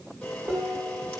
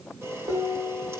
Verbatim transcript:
(no speech)